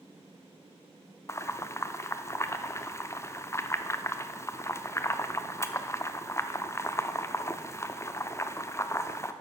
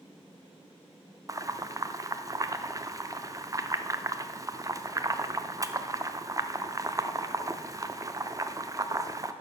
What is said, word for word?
(no speech)